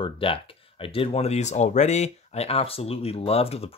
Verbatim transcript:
per deck. I did one of these already. I absolutely loved the